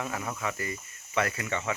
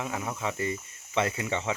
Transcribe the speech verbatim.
อันเฮาขาดไปขึ้นกับฮอต